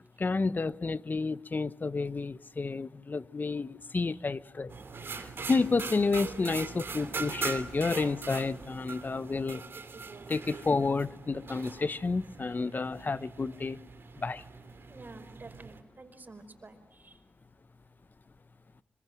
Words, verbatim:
can definitely change the way we say, look, we see life, right? Yeah, it was anyways nice of you to share your insight, and uh, we'll take it forward in the conversations. And uh, have a good day. Bye. Yeah, definitely. Thank you so much. Bye.